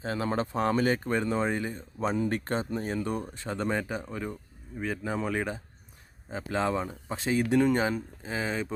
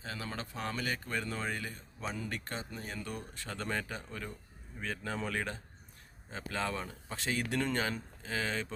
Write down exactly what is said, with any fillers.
നമ്മുടെ ഫാമിലേക്ക് വരുന്ന വഴിയിൽ വണ്ടിക്കകത്ത് എന്തോ ക്ഷതമേറ്റ ഒരു വിയറ്റ്നാം മൊളിയുടെ പ്ലാവാണ്. പക്ഷേ ഇതിനും ഞാൻ ഇപ്പോൾ